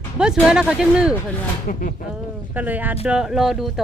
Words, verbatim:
บ่สวยแล้วเขาจังลื้อเพิ่นว่าเออก็เลยอ่ะรอดูต่อ